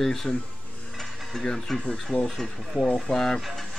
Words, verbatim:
Jason, again, super explosive for four oh five.